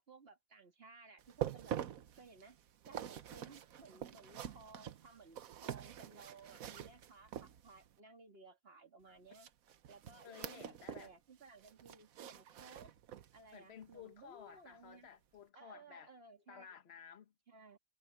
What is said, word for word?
พวกแบบต่างชาติอะที่เขาจะแบบเคยเห็นไหมจัดเหมือนเหมือนคอทำเหมือนคอจำลองอะมีแม่ค้าขับขายนั่งในเรือขายประมาณเนี้ยแล้วก็เลยเห็นอะไรอะที่ฝรั่งกันทีอะไรเหมือนเป็นฟู้ดคอร์ทแต่เขาจัดฟู้ดคอร์ทแบบตลาดน้ำใช่